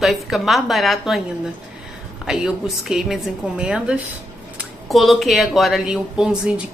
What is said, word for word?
Aí fica mais barato ainda. Aí eu busquei minhas encomendas. Coloquei agora ali um pãozinho de